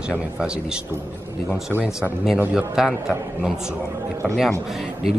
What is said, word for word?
Siamo in fase di studio, di conseguenza meno di ottanta non sono, e parliamo di